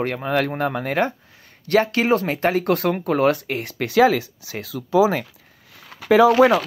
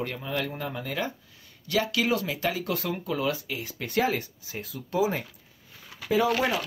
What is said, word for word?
por llamarlo de alguna manera, ya que los metálicos son colores especiales, se supone. Pero bueno,